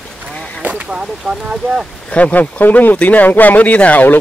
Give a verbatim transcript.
À, à, chứ bà đi con ai chứ? Không không, không đúng một tí nào, hôm qua mới đi thả ổ lục